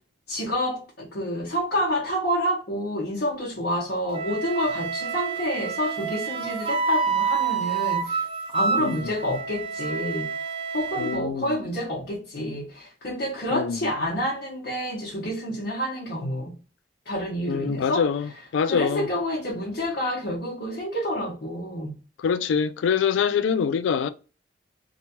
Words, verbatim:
직업 그 성과가 탁월하고 인성도 좋아서 모든 걸 갖춘 상태에서 조기 승진을 했다고 하면은 아무런 음. 문제가 없겠지. 혹은 뭐 거의 음. 문제가 없겠지. 근데 그렇지 음. 않았는데 이제 조기 승진을 하는 경우, 다른 이유로 음, 인해서 맞아. 그랬을 맞아. 경우에 이제 문제가 결국은 생기더라고. 그렇지. 그래서 사실은 우리가